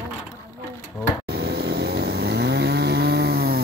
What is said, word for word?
(no speech)